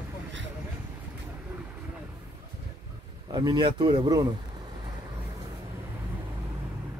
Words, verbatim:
A miniatura, Bruno.